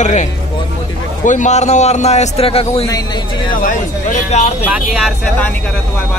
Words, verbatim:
कर रहे हैं, कोई मारना वारना इस तरह का कोई नहीं, नहीं, नहीं, नहीं, बड़े प्यार से बाकी यार शैतानी करे तो